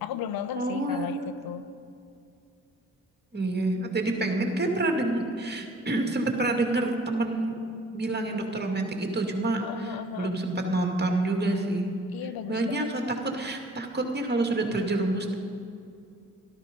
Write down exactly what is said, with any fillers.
Aku belum nonton sih kalau itu Oh, tuh. iya. Jadi pengen kayak pernah deng sempat pernah denger temen bilang yang dokter romantik itu, cuma Heeh, heeh, belum heeh. sempat nonton juga sih. Iya bagus Banyak banget. takut takutnya kalau sudah terjerumus